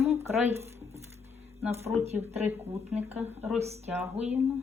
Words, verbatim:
Край напротив трикутника розтягуємо